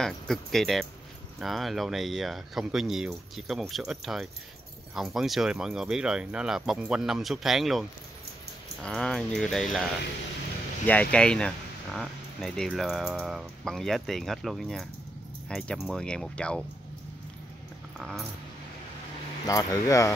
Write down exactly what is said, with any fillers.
cực kỳ đẹp. Đó, lô này không có nhiều, chỉ có một số ít thôi. Hồng phấn xưa thì mọi người biết rồi, nó là bông quanh năm suốt tháng luôn. Đó, như đây là vài cây nè. Đó, này đều là bằng giá tiền hết luôn nha. hai trăm mười ngàn một chậu. Đó. Đo thử